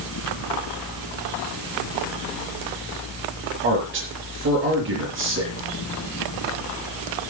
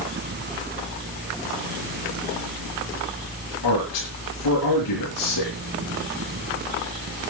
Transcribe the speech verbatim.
Art, for argument's sake.